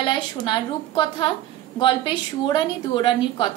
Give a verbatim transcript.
বেলায় শোনা রূপকথা, গল্পের সুয়োরানী দুয়োরানীর কথা